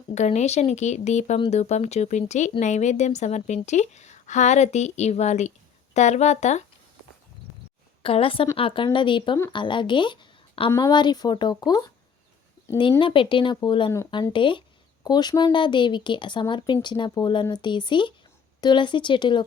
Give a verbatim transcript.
గణేశునికి దీపం ధూపం చూపించి నైవేద్యం సమర్పించి హారతి ఇవ్వాలి. తర్వాత కలశం అఖండ దీపం అలాగే అమ్మవారి ఫోటోకు నిన్న పెట్టిన పూలను అంటే కూష్మాండాదేవికి సమర్పించిన పూలను తీసి తులసి చెట్టులో